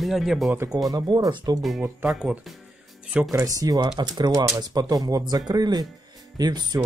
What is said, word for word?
У меня не было такого набора, чтобы вот так вот все красиво открывалось. Потом вот закрыли и все.